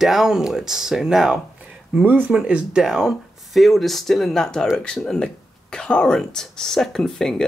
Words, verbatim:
downwards. So now movement is down, field is still in that direction, and the current second finger